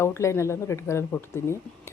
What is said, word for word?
Outline ಎಲ್ಲನೂ red colour ಕೊಡ್ತೀನಿ.